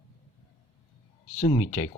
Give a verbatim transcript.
ซึ่งมีใจ